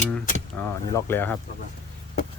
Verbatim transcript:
อ๋อนี่ล็อกแล้วครับ